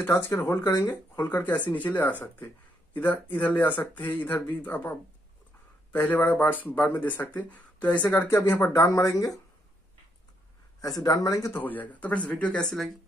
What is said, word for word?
Touch कर hold करेंगे, hold करके ऐसे नीचे ले आ सकते हैं, इधर इधर ले आ सकते हैं, इधर भी आप पहले वाला बार बार में दे सकते हैं। तो ऐसे करके अब यहाँ पर डाउन मारेंगे, ऐसे डाउन मारेंगे तो हो जाएगा। तो फ्रेंड्स वीडियो कैसी लगी